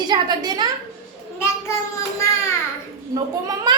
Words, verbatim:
तिच्या हातात दे ना. नको मम्मा. नको मम्मा.